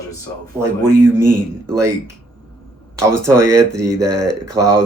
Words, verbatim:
itself. Like, like, what do you mean? Like, I was telling Anthony that Cloud